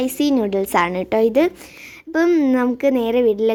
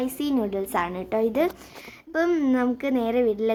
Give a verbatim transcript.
Spicy നൂഡിൽസാണ് കേട്ടോ ഇത്. ഇപ്പം നമുക്ക് നേരെ വീട്ടിലേക്ക്